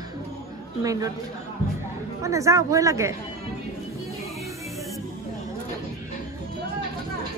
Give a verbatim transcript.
main road অ নাযাওঁ ভয় লাগে